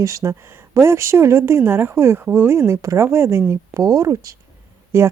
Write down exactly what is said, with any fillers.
смішно, бо якщо людина рахує хвилини, проведені поруч,